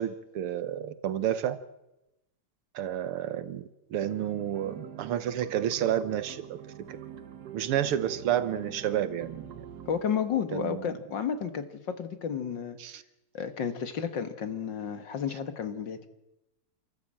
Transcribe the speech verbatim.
كمدافع، لأنه أحمد فتحي كان لسه لاعب ناشئ لو تفتكر، مش ناشئ بس لاعب من الشباب يعني. هو كان موجود وكان وعامة كانت الفترة دي كان كانت التشكيلة كان كان حسن شحاتة كان بيهاجم.